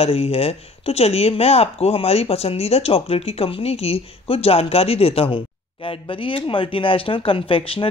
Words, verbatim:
रही है, तो चलिए मैं आपको हमारी पसंदीदा चॉकलेट की कंपनी की कुछ जानकारी देता हूँ। कैडबरी एक मल्टीनेशनल कन्फेक्शनरी